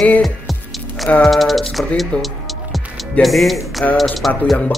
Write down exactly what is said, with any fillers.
Ini uh, seperti itu. Jadi uh, sepatu yang